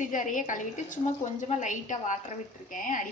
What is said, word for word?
ஜாரியை கழுவிட்டு சும்மா கொஞ்சமா லைட்டா வாட்டர் விட்டுருக்கேன். அடி